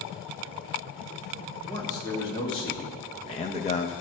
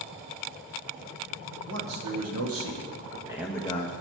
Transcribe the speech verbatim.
Once there was no sea, and the gods